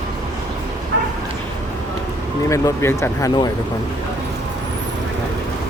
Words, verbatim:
นี่เป็นรถเวียงจันทน์ฮานอยทุกคน